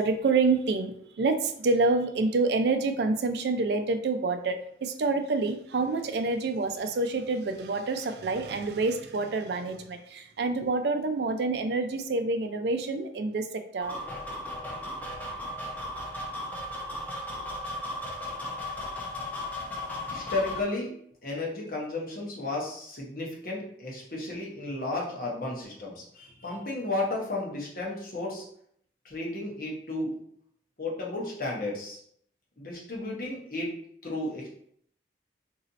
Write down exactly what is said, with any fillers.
recurring theme. Let's delve into energy consumption related to water. Historically, how much energy was associated with water supply and wastewater management, and what are the modern energy saving innovation in this sector? Historically, energy consumption was significant, especially in large urban systems. Pumping water from distant source, treating it to potable standards, distributing it through ex-